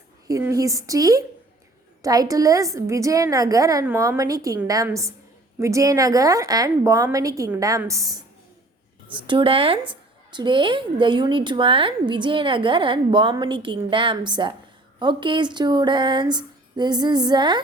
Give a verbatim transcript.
in history. Title is Vijayanagar and Bahmani Kingdoms. Vijayanagar and Bahmani Kingdoms. Students, today the unit one, Vijayanagar and Bahmani Kingdoms. Okay students, this is a